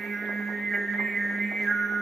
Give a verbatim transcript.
(no speech)